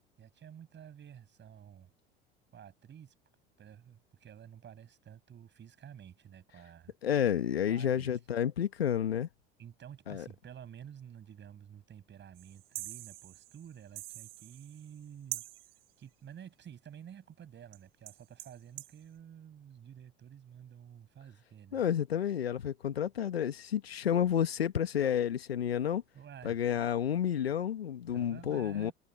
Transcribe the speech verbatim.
Já tinha muita aversão com a atriz, porque ela não parece tanto fisicamente, né, com a, É, e com aí a já já Alice. tá implicando, né? Então, tipo assim, Ah, pelo menos, no, digamos, no temperamento ali, na postura, ela tinha que, que. Mas né, tipo assim, isso também nem é culpa dela, né? Porque ela só tá fazendo o que os diretores mandam fazer, né? não, exatamente. Ela foi contratada, né? Se te chama você pra ser a Liceniana, não, pra Uai, ganhar um milhão, do, então ela pô, um vai.